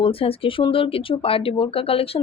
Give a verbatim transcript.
বলছে আজকে সুন্দর কিছু পার্টি বোরকা কালেকশন